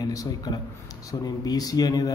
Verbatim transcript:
so ఇక్కడ so నేను BC అనేది